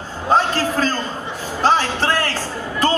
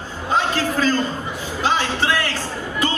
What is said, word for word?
Ai, que frio! Ai, três, dois...